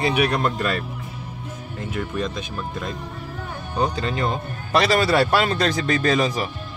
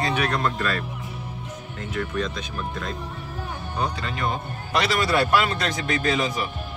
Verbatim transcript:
Enjoy ka mag-drive. Enjoy po yata siya mag-drive. Oh, tinan nyo oh. Pakita mo drive. Paano mag-drive si Baby Alonso?